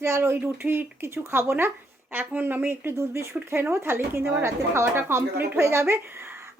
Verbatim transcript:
আর ওই রুটি কিছু খাবো না, এখন আমি একটু দুধ বিস্কুট খেয়ে নেবো, তাহলেই কিন্তু আমার রাতের খাওয়াটা কমপ্লিট হয়ে যাবে।